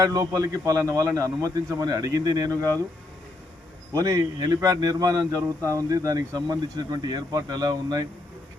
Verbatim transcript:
లోపలికి పలానా వాళ్ళని అనుమతించమని అడిగింది నేను కాదు. పోనీ హెలిప్యాడ్ నిర్మాణం జరుగుతూ ఉంది, దానికి సంబంధించినటువంటి ఏర్పాట్లు ఎలా ఉన్నాయి,